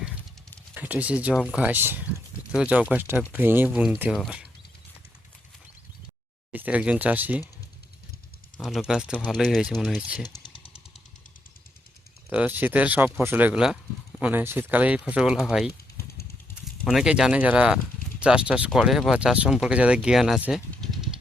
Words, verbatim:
এটা হচ্ছে জব ঘাস, তো জব ঘাসটা ভেঙে বুনতে আবার। একজন চাষি, আলু গাছ তো ভালোই হয়েছে মনে হচ্ছে। তো শীতের সব ফসল এগুলা, মানে শীতকালে এই ফসলগুলো হয়। অনেকেই জানে যারা চাষ টাস করে বা চাষ সম্পর্কে যাদের জ্ঞান আছে,